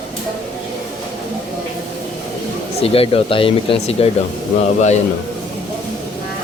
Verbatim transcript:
Si guard, oh, tahimik lang si guard, oh, mga kabayan, oh.